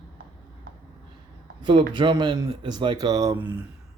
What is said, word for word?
Philip Drummond is like um